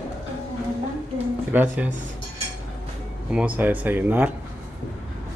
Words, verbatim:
Gracias. Vamos a desayunar.